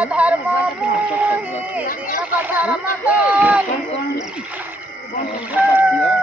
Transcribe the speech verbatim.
धर्म धर्म